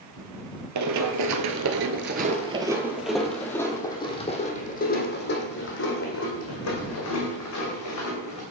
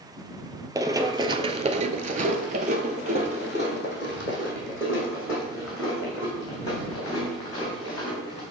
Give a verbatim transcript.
(no speech)